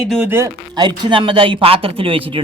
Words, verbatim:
ഇത് അരിച്ച് നമ്മ ഈ പാത്രത്തിൽ വെച്ചിട്ടുണ്ട്.